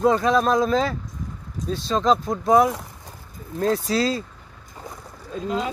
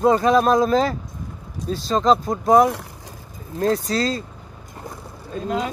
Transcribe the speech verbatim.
Football खेला मालूम है? विश्व कप फुटबॉल, मेसी